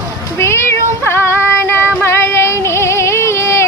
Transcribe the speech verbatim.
வீழும் வானமழை நீயே